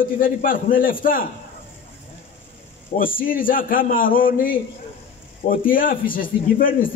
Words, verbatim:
Ότι δεν υπάρχουν λεφτά. Ο ΣΥΡΙΖΑ καμαρώνει ότι άφησε στην κυβέρνηση